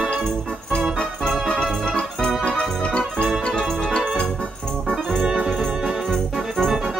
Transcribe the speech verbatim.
(no speech)